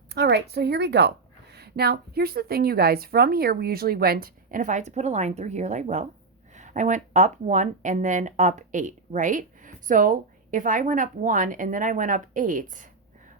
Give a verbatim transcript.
All right, so here we go. Now, here's the thing, you guys. From here, we usually went, and if I had to put a line through here, I will. I went up one and then up eight, right? So if I went up one and then I went up eight,